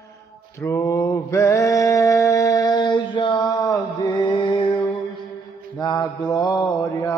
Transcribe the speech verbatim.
Troveja, Deus, na glória.